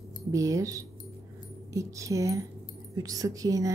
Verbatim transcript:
bir, iki, üç sık iğne,